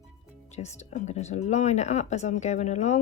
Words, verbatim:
Just, I'm going to line it up as I'm going along.